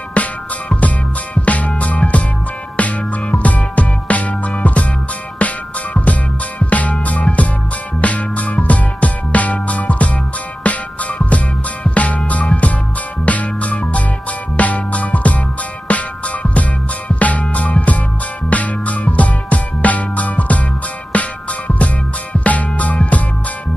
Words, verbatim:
(no speech)